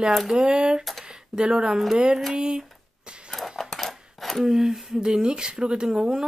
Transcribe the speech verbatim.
Lager, de Loran Berry, de N Y X creo que tengo uno.